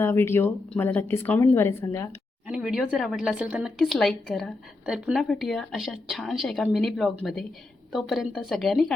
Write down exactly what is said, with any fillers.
Video मला नक्कीच कॉमेंटद्वारे सांगा आणि व्हिडिओ जर आवडला असेल तर नक्कीच लाईक करा. तर पुन्हा भेटूया अशा छानशा एका मिनी ब्लॉगमध्ये. तोपर्यंत सगळ्यांनी